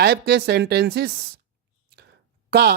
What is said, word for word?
type के sentences का